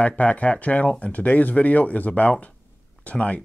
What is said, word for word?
Backpack Hack Channel, and today's video is about tonight.